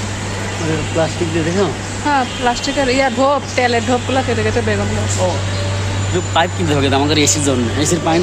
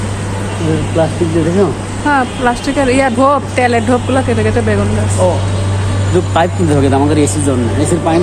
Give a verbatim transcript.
plastic দিয়ে দেখো হ্যাঁ প্লাস্টিকের ইয়া ঢোপ তেলের ঢোপগুলো কেটে কেটে বেগুন গাছ ও जो पाइप किनते हो আমাদের এসির জন্য এসির পানি